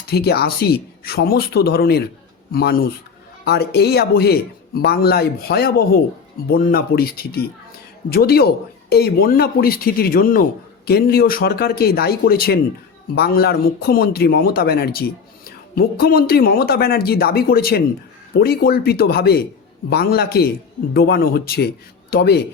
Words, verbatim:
থেকে আসি সমস্ত ধরনের মানুষ। আর এই আবহে বাংলায় ভয়াবহ বন্যা পরিস্থিতি। যদিও এই বন্যা পরিস্থিতির জন্য কেন্দ্রীয় সরকারকেই দায়ী করেছেন বাংলার মুখ্যমন্ত্রী মমতা ব্যানার্জি। মুখ্যমন্ত্রী মমতা ব্যানার্জি দাবি করেছেন পরিকল্পিতভাবে বাংলাকে ডোবানো হচ্ছে। তবে